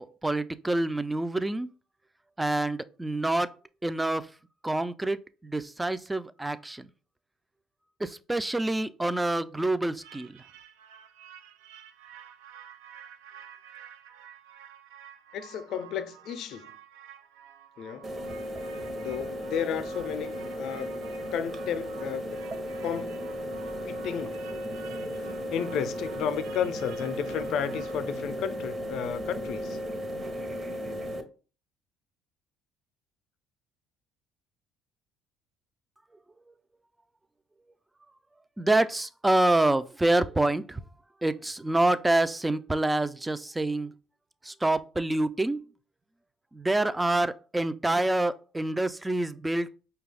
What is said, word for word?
political maneuvering, and not enough concrete, decisive action, especially on a global scale. It's a complex issue, you know, though there are so many uh, contem- uh, competing interest, economic concerns, and different priorities for different country, uh, countries. That's a fair point. It's not as simple as just saying stop polluting. There are entire industries built